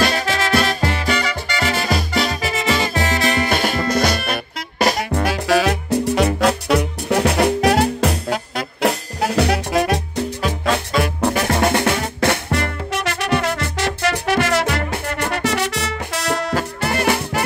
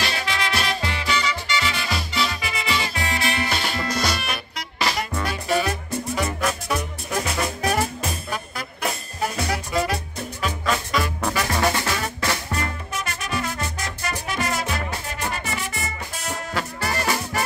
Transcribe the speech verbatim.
(no speech)